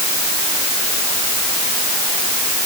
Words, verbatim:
(no speech)